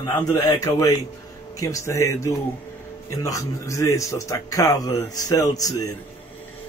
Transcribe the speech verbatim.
Ein anderer Eckaway kommst du her, du in noch ein Sis, auf der Kave, Seltzer,